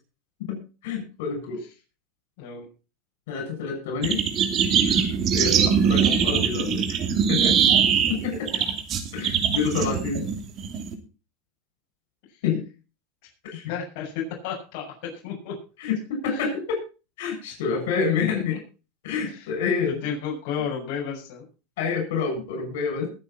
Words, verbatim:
Bagus. أيوه. ثلاثة ثلاثة ثمانية إيه رقم أرضي زيرو سبعة هتتقطع هتموت. مش تبقى فاهم يعني. إيه؟ دي كورة أوروبية بس. أيوة كورة أوروبية بس.